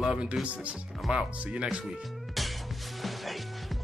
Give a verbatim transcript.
Love and deuces. I'm out. See you next week.